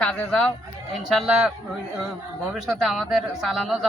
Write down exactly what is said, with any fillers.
কাজে যাও, ইনশাল্লাহ ভবিষ্যতে আমাদের চালানো